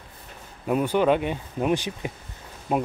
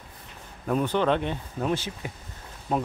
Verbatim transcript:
너무 소홀하게, 너무 쉽게